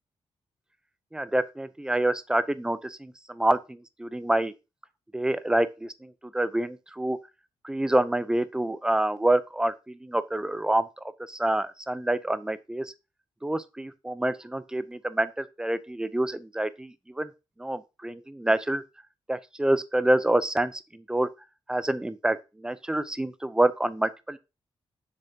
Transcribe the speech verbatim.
Yeah, definitely. I have started noticing small things during my day, like listening to the wind through trees on my way to uh, work, or feeling of the warmth of the sun, sunlight on my face. Those brief moments, you know, gave me the mental clarity, reduce anxiety. Even, you know, bringing natural textures, colors, or scents indoor has an impact. Natural seems to work on multiple